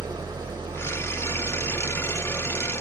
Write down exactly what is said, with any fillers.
(no speech)